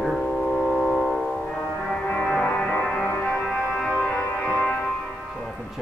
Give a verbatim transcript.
So I can check